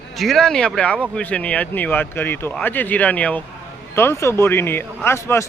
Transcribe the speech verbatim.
જીરાની આપણે આવક વિશેની આજની વાત કરી તો આજે જીરાની આવક ત્રણસો બોરીની આસપાસ